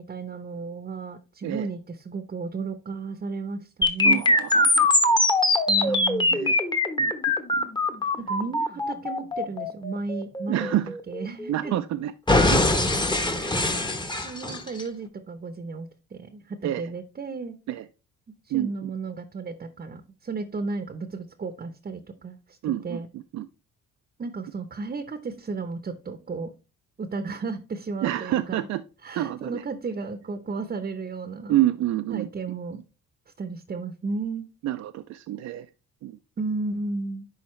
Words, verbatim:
みたいなのが地方に行ってすごく驚かされましたね。うん、なんかみんな畑持ってるんですよ。マイマイ畑。なるほどね。朝よじとかごじに起きて畑出て、ええ、旬のものが取れたから、それと何か物々交換したりとかしてて、なんかその貨幣価値すらもちょっとこう疑ってしまうというかその価値がこう壊されるような体験もしたりしてますね。なるほどですね。うん。